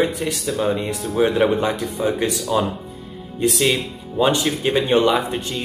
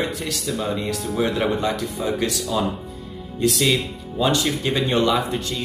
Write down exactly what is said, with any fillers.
Testimony is the word that I would like to focus on. You see, once you've given your life to Jesus,